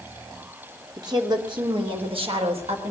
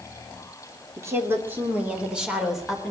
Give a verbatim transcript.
The kid looked keenly into the shadows up and